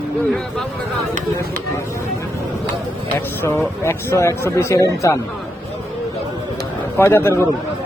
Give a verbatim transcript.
একশো একশো একশো বিশ এরকম চান। কয় জাতের গরু?